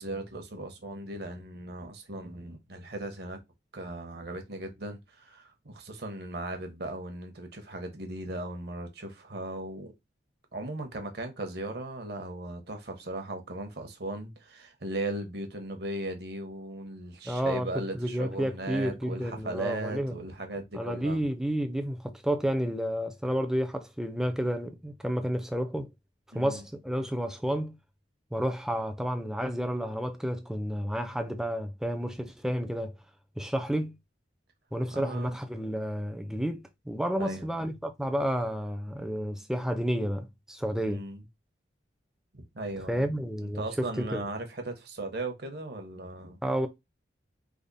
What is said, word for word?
زيارة الأقصر وأسوان دي، لأن أصلا الحتت هناك عجبتني جدا، وخصوصا المعابد بقى، وإن أنت بتشوف حاجات جديدة أول مرة تشوفها. وعموما كمكان كزيارة لا هو تحفة بصراحة. وكمان في أسوان اللي هي البيوت النوبية دي، والشاي اه، بقى اللي شفت فيديوهات تشربه ليها كتير هناك، جدا، اه والحفلات معلمة. والحاجات دي انا كلها. دي دي دي في مخططات يعني ال- اصل انا برضو ايه حاطط في دماغي كده كم مكان نفسي اروحه في مم. مصر، الاقصر واسوان. واروح آه، طبعا عايز زياره الاهرامات كده، تكون معايا حد بقى فاهم، مرشد فاهم كده يشرح لي. ونفسي اروح اه. المتحف ال- الجديد. وبره مصر أيوه. بقى نفسي اطلع بقى آه، سياحه دينيه بقى السعوديه. مم. أنت أيوه أيوه. أنت فاهم؟ شفت أصلا انت؟ عارف حتت في السعودية وكده ولا؟ اه